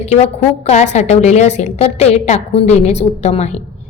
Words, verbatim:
किंवा खूप काळ साठवलेले असेल तर ते टाकून देणेच उत्तम आहे.